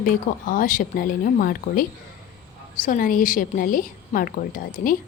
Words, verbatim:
ಬೇಕೋ ಆ ಶೇಪ್ನಲ್ಲಿ ನೀವು ಮಾಡ್ಕೊಳ್ಳಿ. ಸೊ ನಾನು ಈ ಶೇಪ್ನಲ್ಲಿ ಮಾಡ್ಕೊಳ್ತಾ ಇದ್ದೀನಿ.